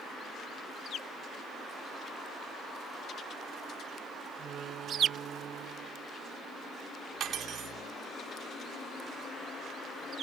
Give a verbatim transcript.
(no speech)